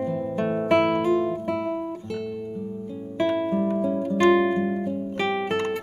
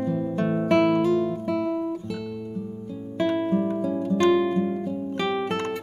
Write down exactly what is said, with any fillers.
(no speech)